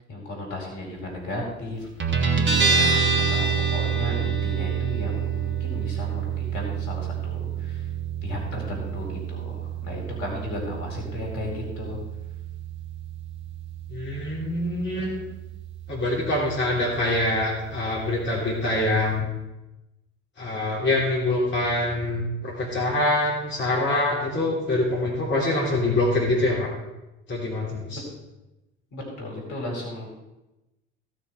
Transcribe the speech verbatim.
yang konotasinya juga negatif. Nah, pokoknya intinya itu yang mungkin bisa merugikan salah satu pihak tertentu gitu. Nah itu kami juga ngawasin tuh yang kayak gitu. Hmm. Oh, berarti kalau misalnya ada kayak uh, berita-berita yang uh, yang menimbulkan perpecahan, sara, itu dari Kominfo pasti langsung diblokir gitu ya Pak? Atau gimana? Betul, itu langsung